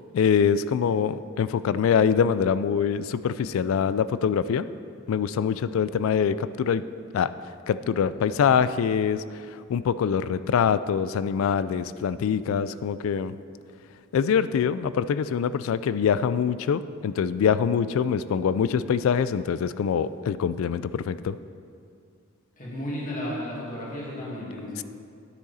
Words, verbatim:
Es como enfocarme ahí de manera muy superficial a la fotografía. Me gusta mucho todo el tema de capturar, ah, capturar paisajes, un poco los retratos, animales, planticas, como que es divertido. Aparte que soy una persona que viaja mucho, entonces viajo mucho, me expongo a muchos paisajes, entonces es como el complemento perfecto.